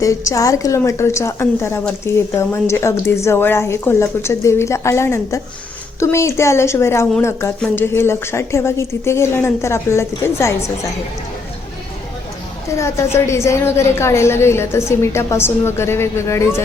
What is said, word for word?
ते चार किलोमीटरच्या अंतरावरती येतं, म्हणजे अगदी जवळ आहे. कोल्हापूरच्या देवीला आल्यानंतर तुम्ही इथे आल्याशिवाय राहू नकात, म्हणजे हे लक्षात ठेवा की तिथे गेल्यानंतर आपल्याला तिथे जायचंच आहे. तर आता जर डिझाईन वगैरे काढायला गेलं तर सिमिटापासून वगैरे वेगवेगळ्या डिझाईन